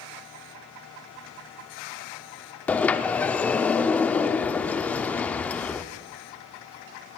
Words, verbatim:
(no speech)